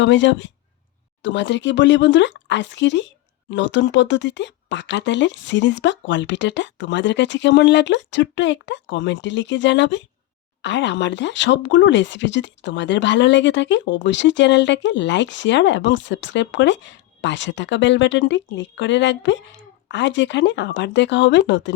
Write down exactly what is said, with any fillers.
কমে যাবে। তোমাদেরকে বলি বন্ধুরা, আজকের এই নতুন পদ্ধতিতে পাকা তেলের সিরিজ বা কলপিঠাটা তোমাদের কাছে কেমন লাগলো ছোট্ট একটা কমেন্টে লিখে জানাবে। আর আমার দেওয়া সবগুলো রেসিপি যদি তোমাদের ভালো লেগে থাকে অবশ্যই চ্যানেলটাকে লাইক, শেয়ার এবং সাবস্ক্রাইব করে পাশে থাকা বেল বাটনটি ক্লিক করে রাখবে। আজ এখানে আবার দেখা হবে নতুন